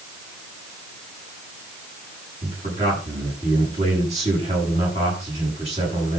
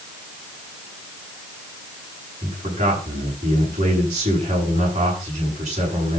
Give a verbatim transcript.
He'd forgotten that the inflated suit held enough oxygen for several minutes.